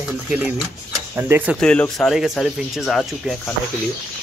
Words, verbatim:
Health के लिए भी। एंड देख सकते हो ये लोग सारे के सारे फिंचेस आ चुके हैं खाने के लिए।